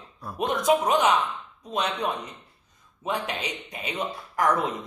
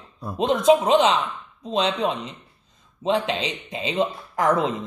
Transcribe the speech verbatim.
我都是找不着他，不过也不要紧，我还带带一个二十多斤。